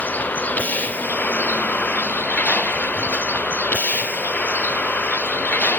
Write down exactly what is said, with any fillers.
(no speech)